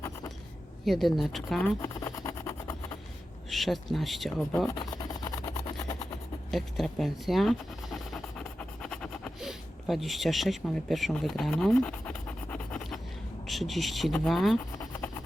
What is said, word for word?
jedyneczka, szesnaście obok, ekstra pensja, dwadzieścia sześć, mamy pierwszą wygraną, trzydzieści dwa,